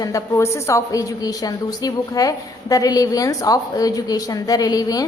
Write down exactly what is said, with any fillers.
The process of education. दूसरी book है the relevance of education, the relevance